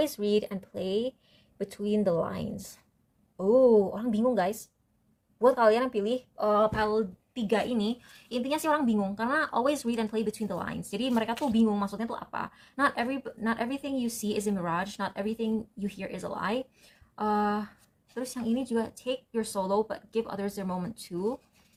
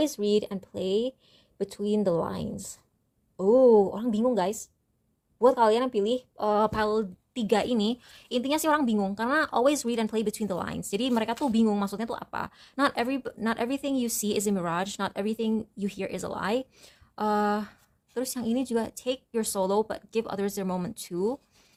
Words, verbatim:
Please read and play between the lines. Oh, orang bingung guys. Buat kalian yang pilih uh, Pile tiga ini, intinya sih orang bingung karena always read and play between the lines. Jadi mereka tuh bingung maksudnya tuh apa. Not every not everything you see is a mirage, not everything you hear is a lie. Uh, terus yang ini juga, take your solo but give others their moment too.